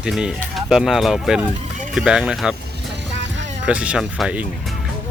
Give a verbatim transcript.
ที่นี่ด้านหน้าเราเป็นพี่แบงค์นะครับ Precision Flying